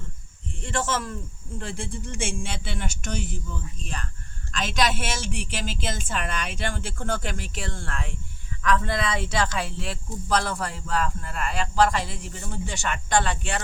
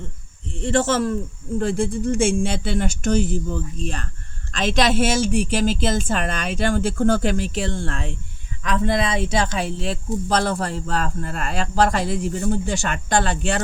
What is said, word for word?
এরকম রোদে যদি দেন না এটা নষ্ট হয়ে যাব গিয়া। আর এটা হেলদি, কেমিক্যাল ছাড়া, এটার মধ্যে কোনো কেমিক্যাল নাই। আপনারা এটা খাইলে খুব ভালো পাইবা। আপনারা একবার খাইলে জীবের মধ্যে সারটা লাগে আর